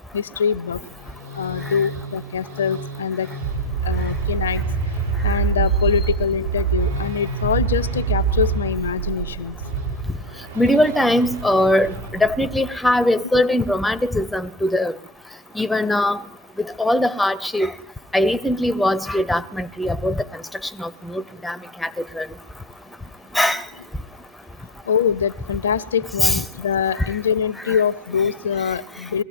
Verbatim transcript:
history buff, uh, though the castles and the uh, knights and the political intrigue, and it's all just uh, captures my imaginations. Medieval times uh, definitely have a certain romanticism to them, even uh, with all the hardship. I recently watched a documentary about the construction of Notre Dame Cathedral. Oh, that fantastic one! The ingenuity of those uh, builders